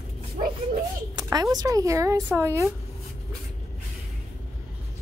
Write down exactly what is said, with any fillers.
Where's the meat? I was right here. I saw you.